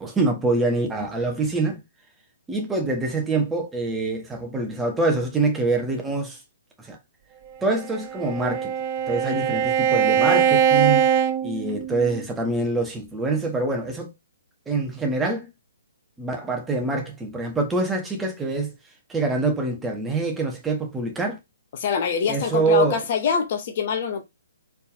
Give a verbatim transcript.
no podían ir a, a la oficina. Y pues desde ese tiempo eh, se ha popularizado todo eso. Eso tiene que ver, digamos, o sea, todo esto es como marketing. Entonces hay diferentes tipos de marketing y entonces está también los influencers, pero bueno, eso en general va parte de marketing. Por ejemplo, tú esas chicas que ves que ganando por internet, que no sé qué, por publicar, O sea, la mayoría se han comprado eso, casa y auto, así que malo no.